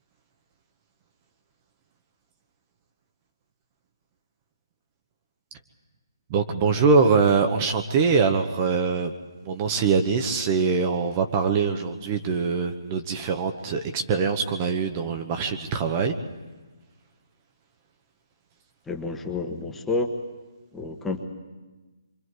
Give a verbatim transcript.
Donc bonjour, euh, enchanté. Alors euh, mon nom c'est Yanis et on va parler aujourd'hui de nos différentes expériences qu'on a eues dans le marché du travail. Et bonjour, bonsoir. Aucun